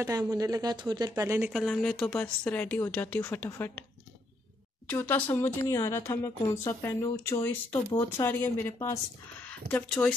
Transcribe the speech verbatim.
Time होने लगा, थोड़ी देर पहले निकलना हमने, तो बस रेडी हो जाती हूँ फटाफट। जूता समझ नहीं आ रहा था मैं कौन सा पहनूँ, चॉइस तो बहुत सारी है मेरे पास। जब चॉइस